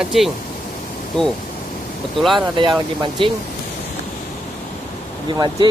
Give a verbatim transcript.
Mancing. Tuh, kebetulan ada yang lagi mancing. Lagi mancing.